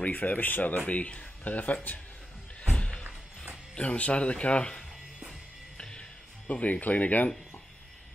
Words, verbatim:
refurbished, so they'll be perfect. Down the side of the car, lovely and clean again.